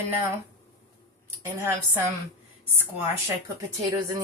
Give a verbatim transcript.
now and have some squash. I put potatoes in